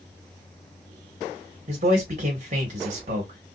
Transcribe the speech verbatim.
His voice became faint as he spoke.